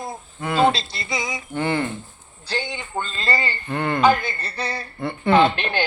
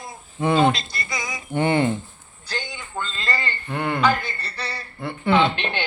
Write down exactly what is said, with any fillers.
துடிக்குது ஜெயில் உள்ளில் அழுகுது அப்படின்னு